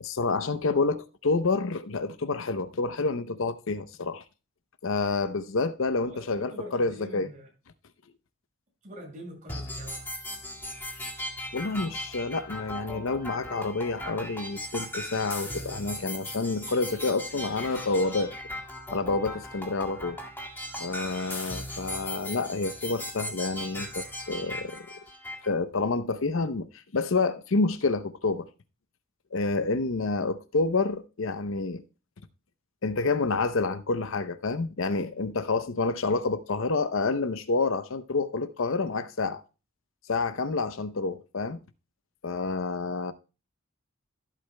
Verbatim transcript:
الصراحة عشان كده بقول لك اكتوبر، لا اكتوبر حلوه، اكتوبر حلوه ان انت تقعد فيها الصراحه. آه بالذات بقى لو انت شغال في اكتوبر القريه الذكيه. اكتوبر اكتوبر قد ايه من القريه الذكيه اصلا؟ والله مش، لا ما يعني لو معاك عربيه حوالي تلت ساعه وتبقى هناك، يعني عشان القريه الذكيه اصلا على بوابات، على بوابات اسكندريه على طول. آه فلا هي اكتوبر سهله يعني ان انت ت- طالما انت فيها. بس بقى في مشكله في اكتوبر، آه ان اكتوبر يعني انت كده منعزل عن كل حاجه، فاهم؟ يعني انت خلاص انت مالكش علاقه بالقاهره، اقل مشوار عشان تروح للقاهره معاك ساعه، ساعه كامله عشان تروح، فاهم؟ ف